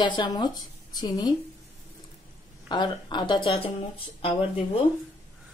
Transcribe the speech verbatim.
চা চামচ চিনি আর আধা চা চামচ আবার দেব